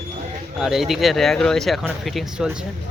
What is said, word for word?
আর এইদিকে র্যাক রয়েছে, এখনো ফিটিংস চলছে।